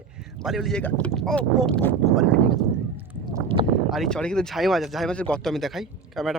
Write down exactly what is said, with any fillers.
বালি উড়ে জায়গা ও ও ও বালি উড়ে জায়গা। আর এই চরে কিন্তু ঝাই মাছ আছে, ঝাই মাছের গর্ত আমি দেখাই ক্যামেরা